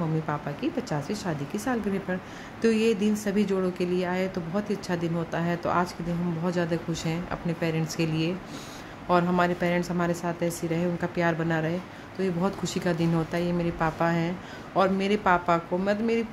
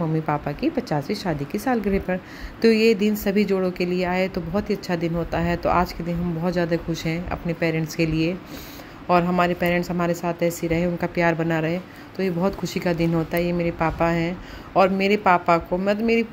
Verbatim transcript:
Mummy papa की पचासवीं शादी की सालगिरह पर। तो ये दिन सभी जोड़ों के लिए आए तो बहुत ही अच्छा दिन होता है। तो आज के दिन हम बहुत ज़्यादा खुश हैं अपने पेरेंट्स के लिए, और हमारे पेरेंट्स हमारे साथ ऐसे रहे, उनका प्यार बना रहे। तो ये बहुत खुशी का दिन होता है। ये मेरे पापा हैं, और मेरे पापा को मतलब मेरी